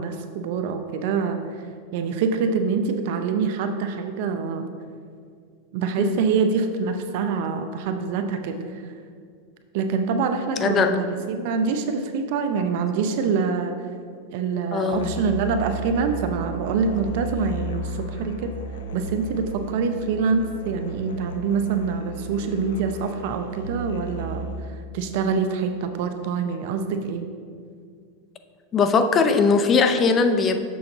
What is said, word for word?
ناس كبار أو كده، يعني فكرة إن أنتِ بتعلّمي حد حاجة باحس هي دي في نفسها في حد ذاتها كده. لكن طبعًا إحنا أنا كمدرسين ما عنديش الfree time، يعني ما عنديش ال الoption آه. إن أنا أبقى freelance. أنا باقول لِك ملتزمة يعني من الصبح لكده، بس أنتِ بتفكّري freelance يعني إيه، تعملي مثلًا على السوشيال ميديا صفحة أو كده والّا تشتغلي في حتّة part time، يعني قصدِك إيه؟ بافكّر إنه في أحيانًا بيب